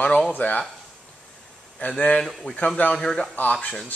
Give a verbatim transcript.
on all of that. And then we come down here to options.